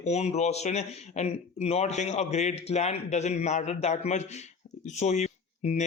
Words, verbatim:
own roster and, and not having a great clan doesn't matter that much. So he